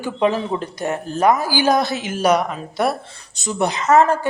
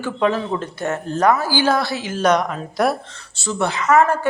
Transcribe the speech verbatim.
பலன் கொடுத்த லா இலாஹ இல்லா அன்த சுப்ஹானக